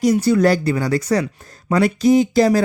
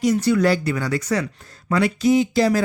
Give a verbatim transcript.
ইঞ্চিও ল্যাগ দিবে না, দেখছেন? মানে কি ক্যামেরা